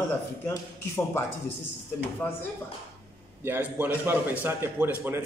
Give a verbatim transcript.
africains qui font partie de ce système de francs C F A. Ya es bueno, es para pensar que puedes poner